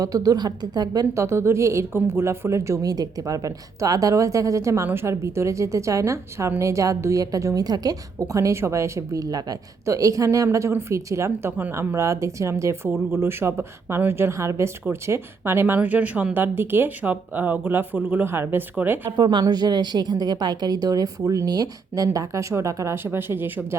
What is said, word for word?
যত দূর হাঁটতে থাকবেন তত দূরই এরকম গোলাপ ফুলের জমি দেখতে পারবেন। তো আদারওয়াইজ দেখা যাচ্ছে মানুষ আর ভিতরে যেতে চায় না, সামনে যা দুই একটা জমি থাকে ওখানেই সবাই এসে ভিড় লাগায়। তো এখানে আমরা যখন ফিরছিলাম তখন আমরা দেখছিলাম যে ফুলগুলো সব মানুষজন হারভেস্ট করছে, মানে মানুষজন সন্ধ্যার দিকে সব গোলাপ ফুলগুলো হারভেস্ট করে তারপর মানুষজন এসে এখান থেকে পাইকারি দরে ফুল নিয়ে দেন ঢাকা সহ ঢাকার আশেপাশে যেসব